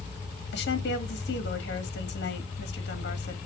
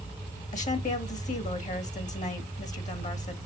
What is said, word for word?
"I shan't be able to see Lord Herriston to night," Mr. Dunbar said